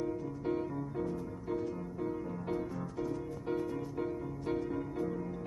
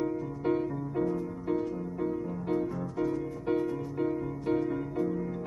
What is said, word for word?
(no speech)